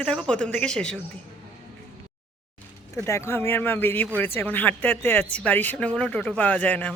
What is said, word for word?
থাকো প্রথম থেকে শেষ অবধি। তো দেখো আমি আর মা বেরিয়ে পড়েছি, এখন হাঁটতে হাঁটতে যাচ্ছি, বাড়ির সামনে কোনো টোটো পাওয়া যায় না।